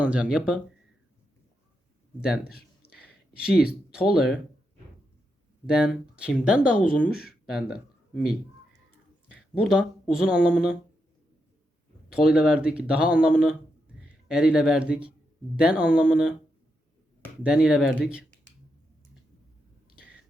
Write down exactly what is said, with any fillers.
kullanacağım yapı than'dir. She is taller than, kimden daha uzunmuş? Benden. Me. Burada uzun anlamını tall ile verdik. Daha anlamını er ile verdik. Than anlamını than ile verdik.